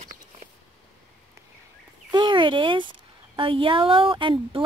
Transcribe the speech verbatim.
There it is, a yellow and black